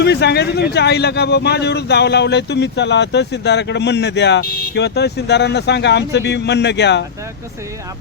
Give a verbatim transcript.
तुम्ही सांगायचं तुमच्या आईला का बाबा माझ्या विरुद्ध दाव लावलाय, तुम्ही चला तहसीलदाराकडे म्हणणं द्या किंवा तहसीलदारांना सांगा आमचं बी म्हणणं घ्या. आता कसं आहे